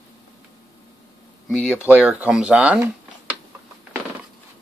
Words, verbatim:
Media player comes on.